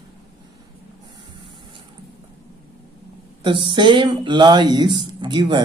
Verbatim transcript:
The same law is given